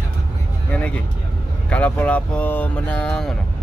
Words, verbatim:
Ngene iki. Gak lapo-lapo menang ngono.